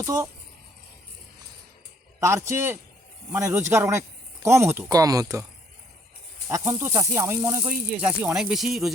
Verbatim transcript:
তো তার চেয়ে মানে রোজগার অনেক কম হতো কম হতো এখন তো চাষি আমি মনে করি যে চাষি অনেক বেশি রোজগার